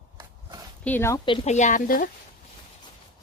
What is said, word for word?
พี่น้องเป็นพยานเด้อ